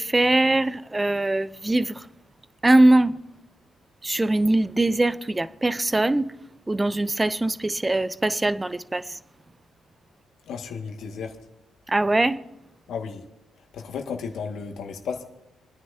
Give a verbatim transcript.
faire euh, vivre un an sur une île déserte où il n'y a personne ou dans une station spécia- spatiale dans l'espace? Ah, sur une île déserte. Ah ouais? Ah oui. Parce qu'en fait, quand tu es dans le, dans l'espace,